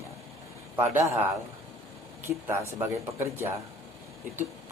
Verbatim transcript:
Padahal kita sebagai pekerja itu